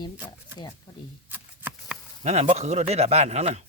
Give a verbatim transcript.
นี่มันก็แซ่บพอดีนั่นน่ะบ่คือเราได้ละบ้านเขาน่ะ